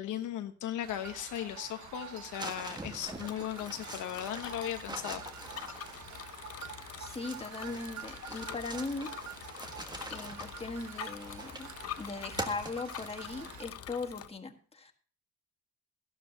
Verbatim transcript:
doliendo un montón la cabeza y los ojos, o sea, es muy buen consejo, la verdad no lo había pensado. Sí, totalmente. Y para mí, en cuestiones de, de dejarlo por ahí, es todo rutina.